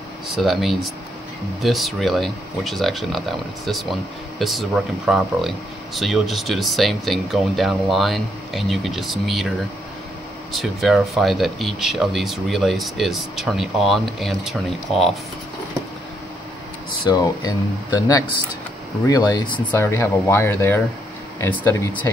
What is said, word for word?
So that means this relay, which is actually not that one, it's this one, this is working properly. So you'll just do the same thing going down the line, and you can just meter to verify that each of these relays is turning on and turning off. So in the next relay, since I already have a wire there, and instead of you taking